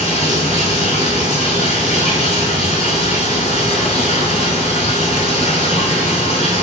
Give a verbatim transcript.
(no speech)